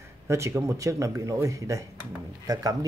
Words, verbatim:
nó chỉ có một chiếc là bị lỗi thì đây ta cắm đi